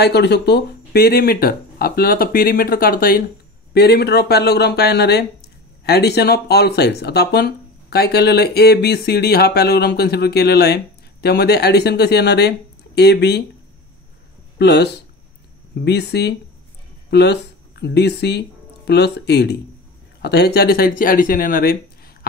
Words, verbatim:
काय काढू शकतो, पेरिमीटर. आपल्याला आता पेरिमीटर काढता येईल. पेरिमीटर ऑफ पॅरलोग्राम काय येणार आहे, ऍडिशन ऑफ ऑल साइड्स. आता आपण काय केलेलं आहे, ए बी सी डी हा पॅरलोग्राम कन्सिडर केलेला आहे. त्यामध्ये ऍडिशन कशी येणार आहे, A B plus B C plus D C plus A D. आता ह्या चारही साईडची ऍडिशन येणार आहे.